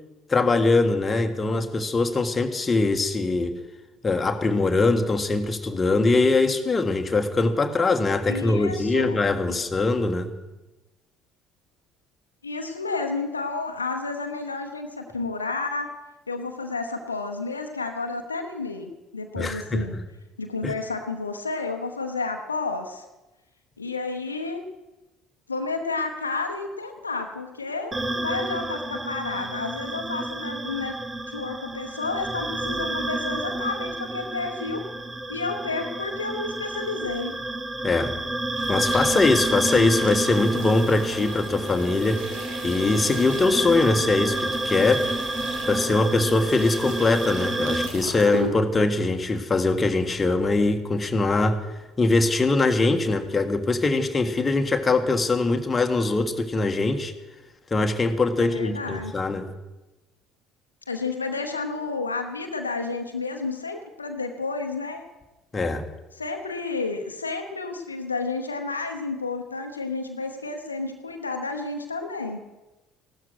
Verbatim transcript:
trabalhando, né? Então as pessoas estão sempre se, se eh, aprimorando, estão sempre estudando, e é isso mesmo, a gente vai ficando para trás, né? A tecnologia vai avançando, né? É. Mas faça isso, faça isso, vai ser muito bom para ti, para tua família e seguir o teu sonho, né? Se é isso que tu quer, para ser uma pessoa feliz completa, né? Eu acho que isso é importante, a gente fazer o que a gente ama e continuar investindo na gente, né? Porque depois que a gente tem filho, a gente acaba pensando muito mais nos outros do que na gente. Então acho que é importante a gente pensar, né? É,